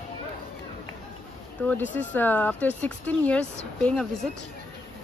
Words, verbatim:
So this is uh, after sixteen years paying a visit.